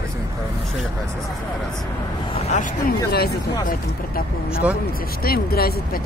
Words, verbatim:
Правонарушение Российской Федерации. А что им грозит по этому протоколу? Напомните, что им грозит по этому